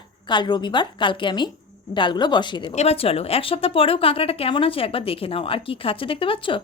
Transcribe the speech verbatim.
কাল রবিবার, কালকে আমি ডালগুলো বসিয়ে দেবো। এবার চলো এক সপ্তাহ পরেও কাঁকড়াটা কেমন আছে একবার দেখে নাও। আর কি খাচ্ছে দেখতে পাচ্ছ?